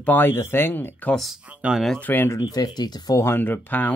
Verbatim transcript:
buy the thing. It costs, I don't know, three hundred and fifty to four hundred pounds.